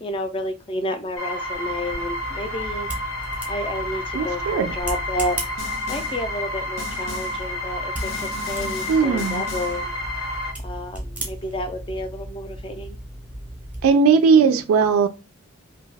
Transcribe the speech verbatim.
you know, really clean up my resume, and maybe I, I need to go for a job that might be a little bit more challenging, but if it could pay mm. say double, uh, maybe that would be a little motivating. And maybe as well,